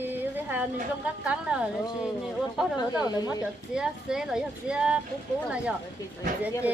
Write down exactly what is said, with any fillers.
cái hàng này trong các cắn rồi, thì ô bao giờ đâu lại mất được chia xe rồi chia cú cú này nhở.